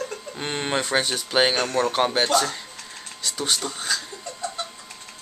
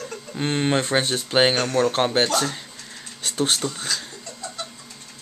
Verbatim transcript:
Mm, my friend's just playing uh, Mortal Kombat. It's too stupid.